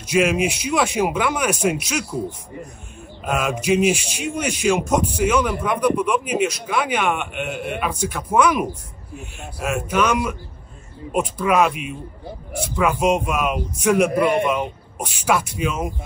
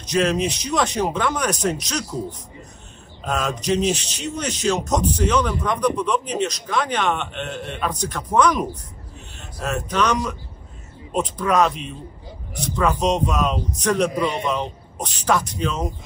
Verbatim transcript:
gdzie mieściła się brama Eseńczyków, gdzie mieściły się pod Syjonem prawdopodobnie mieszkania arcykapłanów, tam odprawił, sprawował, celebrował ostatnią